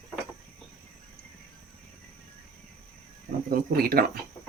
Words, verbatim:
നമുക്കിതൊന്ന് കുറുകിയിട്ട് കാണാം.